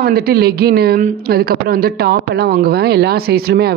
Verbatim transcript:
வந்துட்டு லெகின்னு அதுக்கப்புறம் வந்து டாப் எல்லாம் வாங்குவேன். எல்லா சைஸ்லையுமே